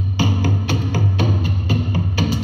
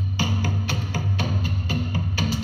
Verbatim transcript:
(no speech)